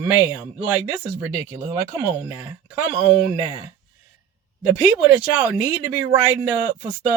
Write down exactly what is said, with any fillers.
Ma'am, like, this is ridiculous. Like, come on now. Come on now. The people that y'all need to be writing up for stuff